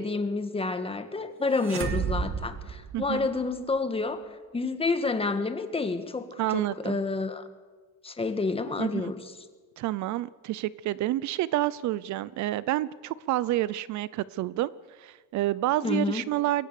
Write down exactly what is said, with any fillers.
dediğimiz yerlerde aramıyoruz zaten. Hı Ama hı. aradığımızda oluyor. Yüzde yüz önemli mi? Değil. Çok çok Anladım. eee, şey değil ama Hı hı. arıyoruz. Tamam, teşekkür ederim. Bir şey daha soracağım. Eee, ben çok fazla yarışmaya katıldım. Eee, Hı Bazı hı. yarışmalar